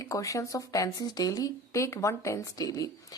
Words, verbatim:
questions of tenses daily, take one tense daily.